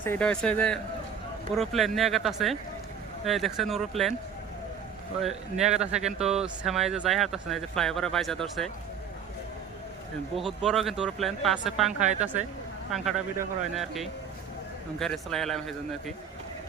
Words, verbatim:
এটা হচ্ছে যে পুরো প্লেন নিয়ে গেত আছে, এই দেখছেন পুরো প্লেন ওই নিয়ে গেত আছে, কিন্তু সেমাই যে যাই হারতেছে না, যে ফ্লাইওভারে বাইজা ধরছে বহুত বড় কিন্তু ওর প্লেন। পাশে পাংখা আইতাছে, পাংখাটা ভিডিও করা হয় না আর কি, গাড়ি চালাই এলাম সেই জন্য আর কি।